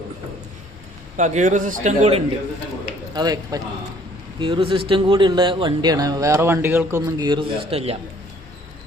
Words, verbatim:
Gear system കൂടി ഉണ്ട്. അതെ, ഗിയർ സിസ്റ്റം കൂടി ഉള്ള വണ്ടിയാണ്. വേറെ വണ്ടികൾക്കൊന്നും ഗിയർ സിസ്റ്റം ഇല്ല.